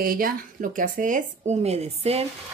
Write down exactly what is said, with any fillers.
Ella lo que hace es humedecer